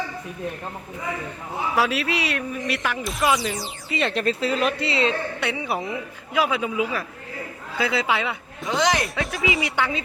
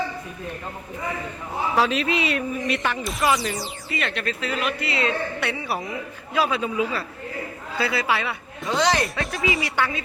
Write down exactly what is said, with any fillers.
ตอนนี้พี่มีตังค์อยู่ก้อนหนึ่งพี่อยากจะไปซื้อรถที่เต็นท์ของยอดพนมรุ้งอ่ะเคยเคยไปป่ะเคยถ้าพี่มีตังค์นี่